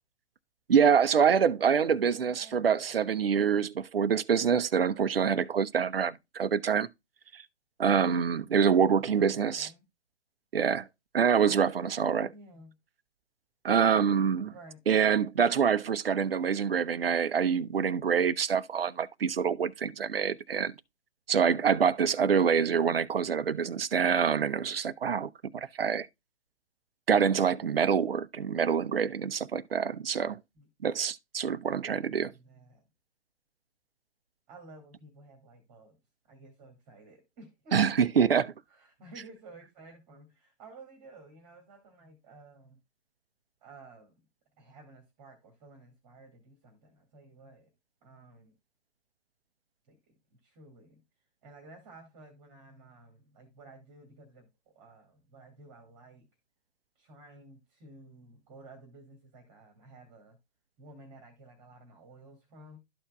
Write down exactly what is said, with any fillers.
Yeah, so I had a I owned a business for about seven years before this business that unfortunately had to close down around COVID time. Um, it was a woodworking business. Yeah, and it was rough on us all, right? Um, and that's where I first got into laser engraving. I, I would engrave stuff on like these little wood things I made. And so I, I bought this other laser when I closed that other business down. And it was just like, wow, what if I got into like metal work and metal engraving and stuff like that? And so that's sort of what I'm trying to do. That I love when people have light bulbs. I get so excited. Yeah. I get so excited for them. I really do. You know, it's nothing like um um having a spark or feeling inspired to do something. I tell you what. Um like, truly. And like that's how I feel like when I'm um like what I do because of uh what I do I like trying to go to other businesses like um I have a woman that I get like a lot of my oils from